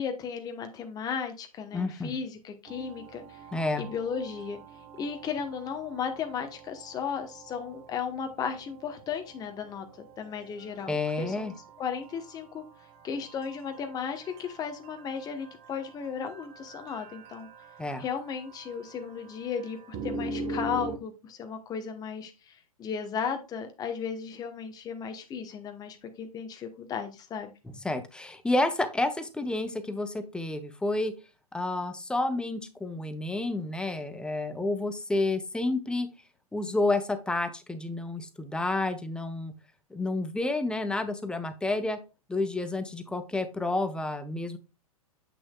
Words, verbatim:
tem ali matemática, né, Uhum. física, química É. e biologia. E querendo ou não, matemática só são é uma parte importante, né, da nota da média geral, porque são É. quarenta e cinco questões de matemática que faz uma média ali que pode melhorar muito a sua nota. Então, É. realmente, o segundo dia ali, por ter mais cálculo, por ser uma coisa mais de exata, às vezes realmente é mais difícil, ainda mais para quem tem dificuldade, sabe? Certo. E essa essa experiência que você teve foi, ah, somente com o Enem, né, eh, ou você sempre usou essa tática de não estudar, de não não ver, né, nada sobre a matéria dois dias antes de qualquer prova, mesmo